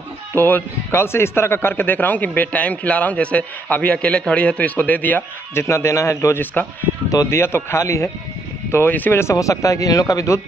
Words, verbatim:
तो कल से इस तरह का करके देख रहा हूँ कि बे टाइम खिला रहा हूँ। जैसे अभी अकेले खड़ी है तो इसको दे दिया जितना देना है डोज इसका, तो दिया तो खा ली है। तो इसी वजह से हो सकता है कि इन लोग का भी दूध